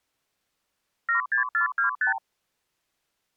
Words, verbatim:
(no speech)